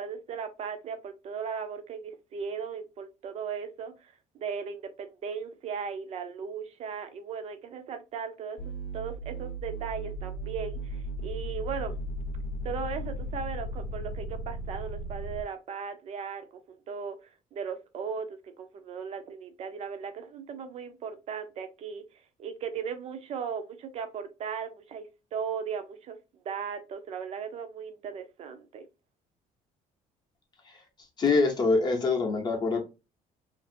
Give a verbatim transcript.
desde la patria, por toda la labor que hicieron y por todo eso de la independencia y la lucha. Y bueno, hay que resaltar todos esos, todos esos detalles también. Y bueno, todo eso, tú sabes, lo, por lo que hay pasado los padres de la patria, el conjunto de los otros que conformaron la Trinidad, y la verdad que es un tema muy importante aquí y que tiene mucho mucho que aportar, mucha historia, muchos datos, la verdad que todo es muy interesante. Sí, estoy, estoy totalmente de acuerdo